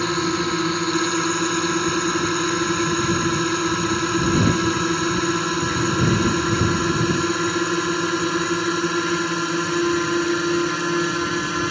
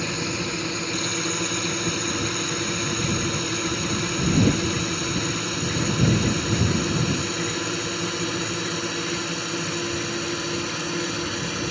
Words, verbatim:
(no speech)